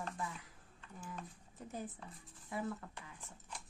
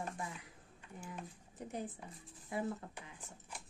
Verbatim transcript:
Baba. Ayan. Ito guys, oh. Para makapasok.